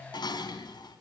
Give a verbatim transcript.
(no speech)